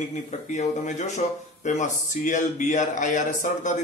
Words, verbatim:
ની પ્રક્રિયાઓ તમે જોશો તો એમાં સીએલ બીઆર આઈઆરએસ સરળતાથી